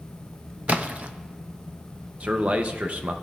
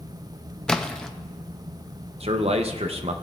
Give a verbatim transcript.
Sir Leicester